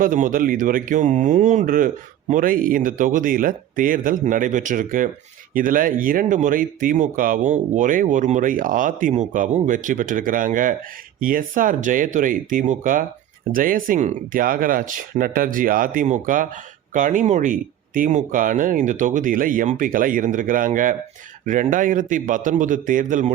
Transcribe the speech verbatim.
அது முதல் இதுவரைக்கும் மூன்று முறை இந்த தொகுதியில் தேர்தல் நடைபெற்றிருக்கு. இதில் இரண்டு முறை திமுகவும் ஒரே ஒரு முறை அதிமுகவும் வெற்றி பெற்றிருக்கிறாங்க. எஸ் ஆர் ஜெயதுரை திமுக, ஜெயசிங் தியாகராஜ் நட்டர்ஜி அதிமுக, கனிமொழி திமுகன்னு இந்த தொகுதியில் எம்பிக்களாக இருந்திருக்கிறாங்க. ரெண்டாயிரத்தி பத்தொன்பது தேர்தல்